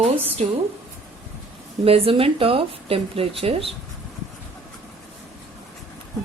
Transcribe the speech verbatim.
goes to measurement of temperature.